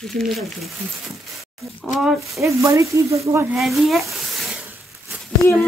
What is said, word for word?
और एक बड़ी चीज जो बहुत हैवी है ये